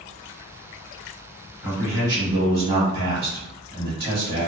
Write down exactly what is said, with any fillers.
Comprehension goal is not passed, and the test